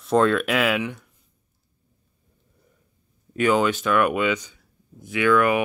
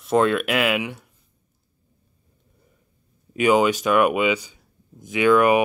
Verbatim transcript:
for your n, you always start out with zero,